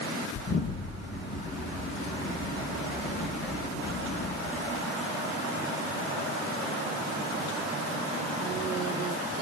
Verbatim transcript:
(no speech)